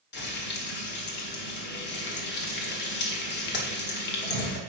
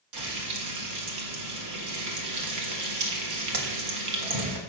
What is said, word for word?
(no speech)